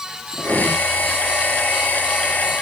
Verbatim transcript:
(no speech)